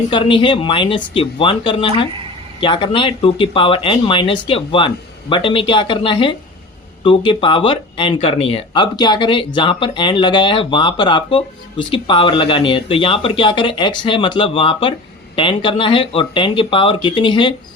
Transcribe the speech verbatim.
करनी है माइनस के वन करना है। क्या करना है, टू की पावर एन माइनस के वन, बटे में क्या करना है, टू की पावर एन करनी है। अब क्या करें, जहां पर एन लगाया है वहां पर आपको उसकी पावर लगानी है। तो यहाँ पर क्या करें, एक्स है मतलब वहां पर टेन करना है और टेन की पावर कितनी है,